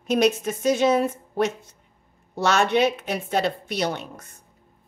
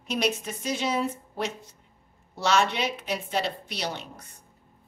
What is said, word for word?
He makes decisions with logic instead of feelings.